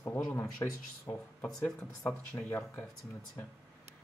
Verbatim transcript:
Положенным в шесть часов. Подсветка достаточно яркая в темноте.